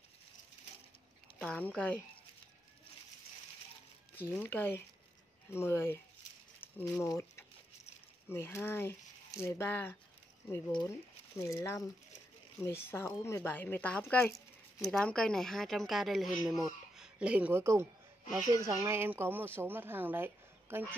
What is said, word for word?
tám cây, chín cây, mười, mười một, mười hai, mười ba, mười bốn, mười lăm, mười sáu, mười bảy, mười tám cây. mười tám cây này hai trăm k, đây là hình mười một, là hình cuối cùng. Nó phiên sáng nay em có một số mặt hàng đấy. Các anh chị